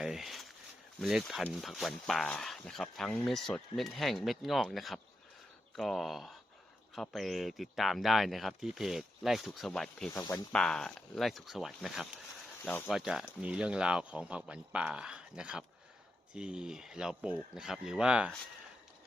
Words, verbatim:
เมล็ดพันธุ์ผักหวานป่านะครับทั้งเม็ดสดเม็ดแห้งเม็ดงอกนะครับก็เข้าไปติดตามได้นะครับที่เพจไร่สุขสวัสดิ์เพจผักหวานป่าไร่สุขสวัสดิ์นะครับเราก็จะมีเรื่องราวของผักหวานป่านะครับที่เราปลูกนะครับหรือว่า